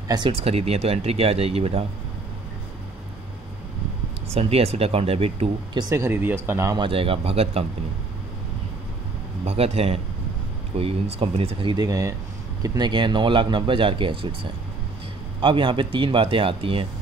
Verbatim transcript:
Assets खरीदी हैं तो एंट्री क्या आ जाएगी बेटा, sundry asset account debit to, किससे खरीदी है उसका नाम आ जाएगा भगत कंपनी। भगत हैं कोई, इस कंपनी से ख़रीदे गए हैं, कितने के हैं, नौ लाख नब्बे हज़ार के एसेट्स हैं। अब यहाँ पे तीन बातें आती हैं